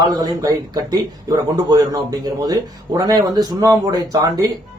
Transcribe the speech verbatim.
கால்களையும் கை கட்டி இவரை கொண்டு போயிடணும் அப்படிங்கிற போது உடனே வந்து சுண்ணாம்புடை தாண்டி